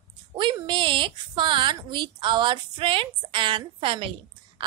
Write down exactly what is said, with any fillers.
We make fun with our friends and family.